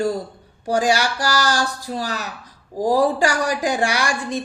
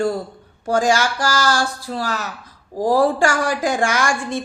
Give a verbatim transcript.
পরে আকাশ ছোঁয়া, ওটা হয়তো রাজনীতি।